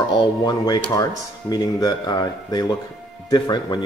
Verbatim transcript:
are all one-way cards, meaning that uh, they look different when you